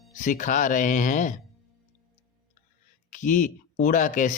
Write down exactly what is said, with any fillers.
सिखा रहे हैं कि उड़ा कैसे